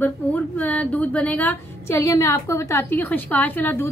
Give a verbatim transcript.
भरपूर दूध बनेगा। चलिए मैं आपको बताती हूँ खुशकाश वाला दूध